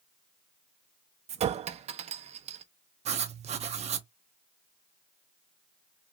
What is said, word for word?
(no speech)